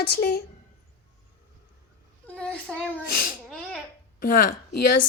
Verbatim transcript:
मछली हाँ यस